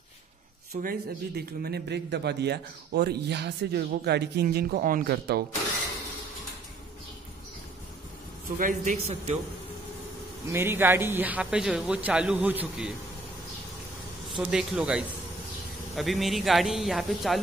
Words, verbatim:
So guys अभी देख लो मैंने ब्रेक दबा दिया और यहाँ से जो है वो गाड़ी की इंजन को ऑन करता हूँ। सो गाइस देख सकते हो मेरी गाड़ी यहाँ पे जो है वो चालू हो चुकी है। सो देख लो गाइस अभी मेरी गाड़ी यहाँ पे चालू